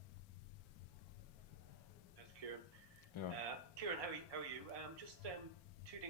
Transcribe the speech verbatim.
Thanks, Kieran. Yeah. Uh, Kieran, how are you? How are you? Um, just um, two things